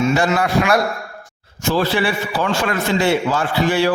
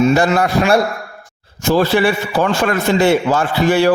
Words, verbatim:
international socialist കോൺഫറൻസിന്റെ വാർഷിക യോഗം